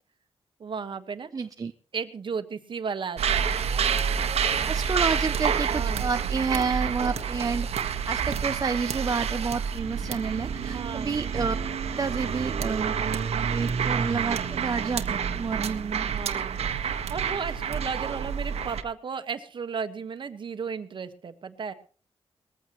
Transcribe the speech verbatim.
वहाँ पे ना जी, जी। एक ज्योतिषी वाला आता है। एस्ट्रोलॉजर करके कुछ आते हैं वहाँ पे एंड आजकल तो ज़ाहिर-सी बात है बहुत फ़ेमस चैनल है। हाँ, कभी अ, पिताजी भी अ, ये फ़ोन लगा के बैठ जाते थे मॉर्निंग में। हाँ। और वो एस्ट्रोलॉजर वाला, मेरे पापा को एस्ट्रोलॉजी में ना ज़ीरो इंटरेस्ट है, पता है?